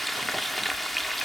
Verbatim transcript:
(no speech)